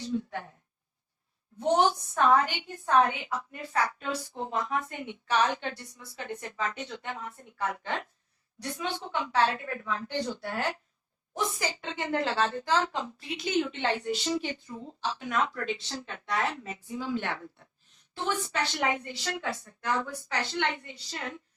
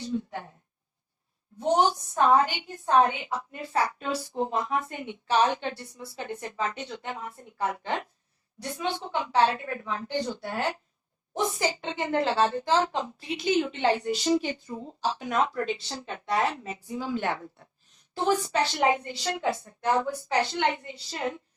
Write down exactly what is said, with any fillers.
मिलता है, वो सारे के सारे अपने फैक्टर्स को वहां से निकाल कर, जिसमें उसका डिसएडवांटेज होता है वहां से निकाल कर जिसमें उसको कंपैरेटिव एडवांटेज होता है उस सेक्टर के अंदर लगा देता है और कंप्लीटली यूटिलाइजेशन के थ्रू अपना प्रोडिक्शन करता है मैक्सिमम लेवल तक। तो वो स्पेशलाइजेशन कर सकता है और वो स्पेशलाइजेशन